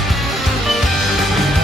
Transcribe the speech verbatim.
(no speech)